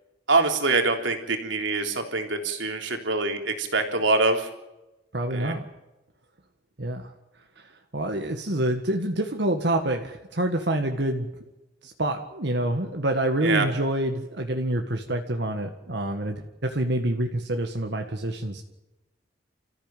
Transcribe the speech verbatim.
Honestly, I don't think dignity is something that students should really expect a lot of. Probably Eh. not. Yeah. Well, this is a di difficult topic. It's hard to find a good spot, you know, but I really Yeah. enjoyed, uh, getting your perspective on it, um, and it definitely made me reconsider some of my positions.